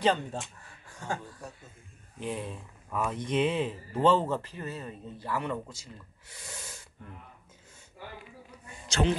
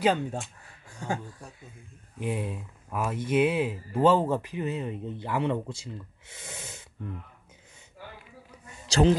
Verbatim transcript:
합니다. 예. 아, 이게 노하우가 필요해요. 이게 아무나 못 고치는 거. 음. 정